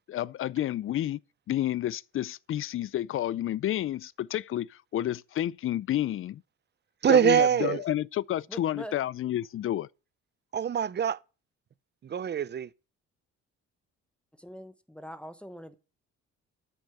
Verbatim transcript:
Uh, again, we being this this species they call human beings, particularly, or this thinking being, but it has, done, and it took us two hundred thousand years to do it. Oh my God! Go ahead, Z. But I also want to